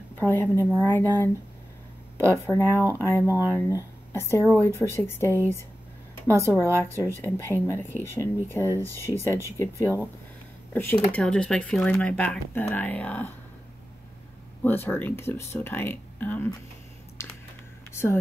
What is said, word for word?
probably have an M R I done. But for now, I am on a steroid for six days, muscle relaxers, and pain medication because she said she could feel, or she could tell just by feeling my back that I uh, was hurting because it was so tight. Um, so